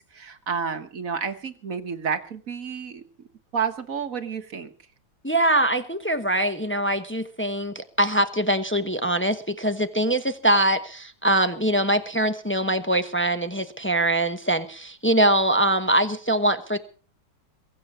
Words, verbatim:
Um, you know, I think maybe that could be plausible. What do you think? Yeah, I think you're right. You know, I do think I have to eventually be honest because the thing is, is that, um, you know, my parents know my boyfriend and his parents, and, you know, um, I just don't want for